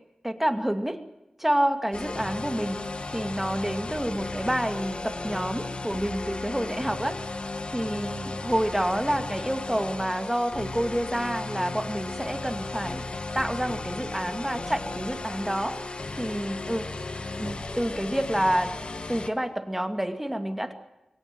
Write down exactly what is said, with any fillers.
Cái cảm hứng ấy cho cái dự án của mình thì nó đến từ một cái bài tập nhóm của mình từ cái hồi đại học á. Thì hồi đó là cái yêu cầu mà do thầy cô đưa ra là bọn mình sẽ cần phải tạo ra một cái dự án và chạy cái dự án đó. Thì ừ, từ cái việc là từ cái bài tập nhóm đấy thì là mình đã